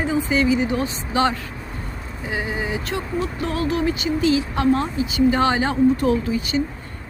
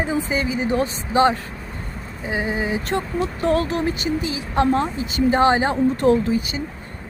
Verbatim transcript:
Günaydın sevgili dostlar. Ee, çok mutlu olduğum için değil ama içimde hala umut olduğu için